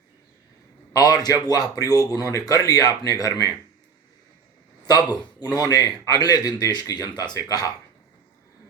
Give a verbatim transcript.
और जब वह प्रयोग उन्होंने कर लिया अपने घर में, तब उन्होंने अगले दिन देश की जनता से कहा